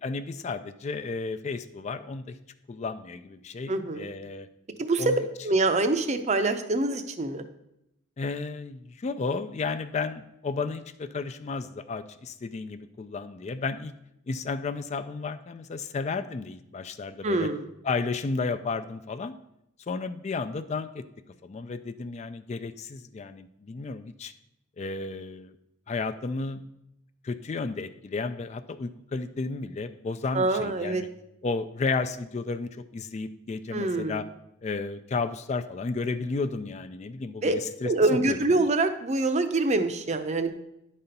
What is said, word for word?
Hani, bir sadece, eee, Facebook'u var. Onu da hiç kullanmıyor gibi bir Hı şey. hı. Eee, Peki bu o sebeple hiç mi ya? Aynı şeyi paylaştığınız için mi? Eee, yo, yani, ben o bana hiç de karışmazdı, "Aç, istediğin gibi kullan." diye. Ben ilk Instagram hesabım varken mesela severdim de ilk başlarda, böyle, Hımm. paylaşım da yapardım falan. Sonra bir anda dank etti kafama ve dedim, yani, gereksiz, yani, bilmiyorum hiç, eee, hayatımı kötü yönde etkileyen ve hatta uyku kalitemi bile bozan bir A! şeydi. Yani, Evet. o reels videolarını çok izleyip gece mesela, Hımm. eee, kabuslar falan görebiliyordum, yani, ne bileyim, bu beni Ve strese sokuyordu. öngörülü olarak bu yola girmemiş, yani, hani